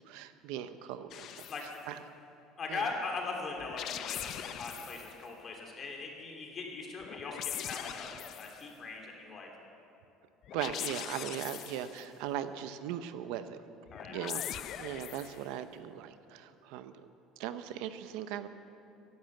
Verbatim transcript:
being cold. Like, I, like I, I love living in like hot places, cold places. It, it, you, you get used to it, but you also get kind of like a, a heat range that you like. Right, yeah, I mean, I, yeah, I like just neutral weather. Right. Yeah, yeah, that's what I do like. Um, that was an interesting conversation.